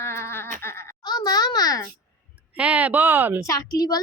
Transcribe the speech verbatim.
ও মামা, হ্যাঁ বল। চাকলি বল।